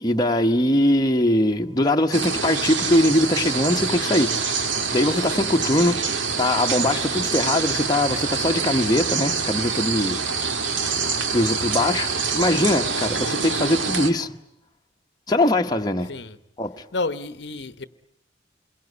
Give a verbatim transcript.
E daí, do nada você tem que partir porque o inimigo tá chegando, você tem que sair. Daí você tá sem coturno, tá, a bombacha tá tudo ferrada, você tá, você tá só de camiseta, né? Camiseta de coisa por baixo. Imagina, cara, você tem que fazer tudo isso. Você não vai fazer, né? Sim. Óbvio. Não, e, e